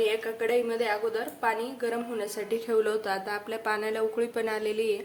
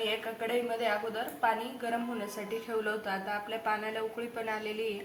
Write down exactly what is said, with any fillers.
एका कढईमध्ये अगोदर पाणी गरम होण्यासाठी ठेवलं होतं. आता आपल्या पाण्याला उकळी पण आलेली आहे.